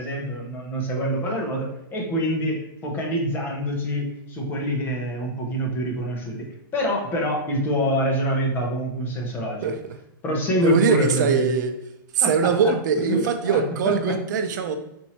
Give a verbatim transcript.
esempio non, non seguendo Palla e quindi focalizzandoci su quelli che un pochino più riconosciuti. Però, però il tuo ragionamento ha comunque un senso logico. Prosegui Devo dire pure che sei, sei una volpe, e infatti io colgo in te, diciamo,